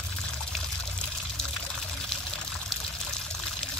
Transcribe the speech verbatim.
(no speech)